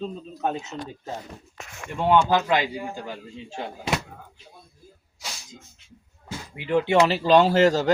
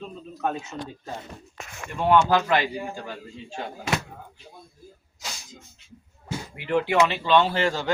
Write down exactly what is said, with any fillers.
নতুন নতুন কালেকশন দেখতে পারবেন এবং অফার প্রাইসে নিতে পারবেন ইনশাআল্লাহ। ভিডিওটি অনেক লং হয়ে যাবে।